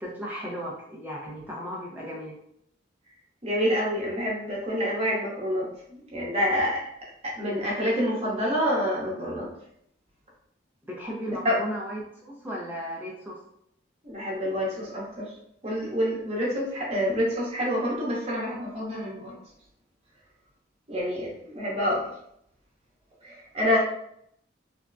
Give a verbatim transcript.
بتطلع حلوة كت- يعني طعمها بيبقى جميل. جميل قوي، انا بحب كل انواع المكرونات، يعني ده من اكلاتي المفضله، مكرونات. بتحبي بس طب المكرونة وايت صوص ولا ريد صوص؟ بحب الوايت صوص اكتر، وال... وال... والريد صوص ح... الريد صوص حلوه برضو، بس انا بحب افضل الوايت صوص، يعني بحبها اكتر. انا